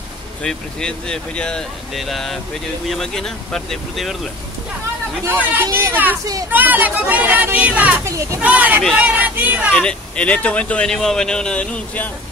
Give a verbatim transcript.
Soy presidente de, feria, de la Feria de Vicuña Maquena, parte de fruta y verdura. ¡No a la cooperativa! ¡No a la cooperativa! En, en este momento venimos a poner una denuncia